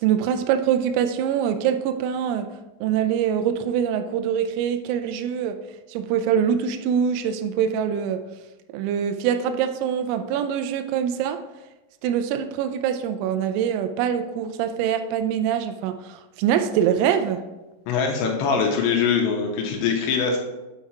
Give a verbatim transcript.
C'était nos principales préoccupations, heu, quels copains, heu, on allait, heu, retrouver dans la cour de récré, quel jeu, heu, si on pouvait faire le loup touche-touche, si on pouvait faire le le fille attrape-garçon, enfin plein de jeux comme ça. C'était nos seules préoccupations, quoi. On n'avait, heu, pas de courses à faire, pas de ménage, enfin, au final, c'était le rêve. Ouais, ça me parle tous les jeux dont que tu décris là.